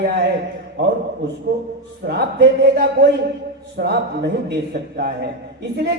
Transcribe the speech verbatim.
है और उसको श्राप दे देगा कोई, श्राप नहीं दे सकता है। इसलिए